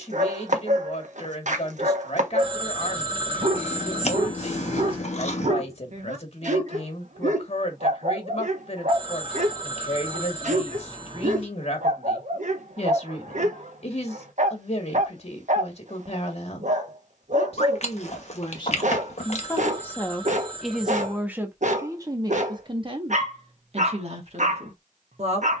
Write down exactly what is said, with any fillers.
She made in water and began to strike out with her arms. The boat didn't like rice, and presently they came to a current that hurried them up in its course and carried them as reeds, streaming rapidly. Yes, really, it is a very pretty poetical parallel. Perhaps the Greek worship. Probably so. It is a worship strangely mixed with contempt. And she laughed a little. Well,